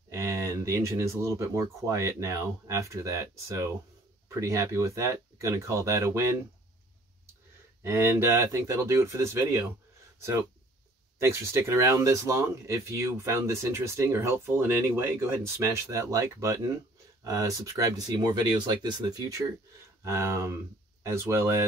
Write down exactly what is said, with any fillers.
and the engine is a little bit more quiet now after that. So pretty happy with that. Gonna call that a win. And uh, I think that'll do it for this video. So thanks for sticking around this long. If you found this interesting or helpful in any way, go ahead and smash that like button. Uh, subscribe to see more videos like this in the future, um, as well as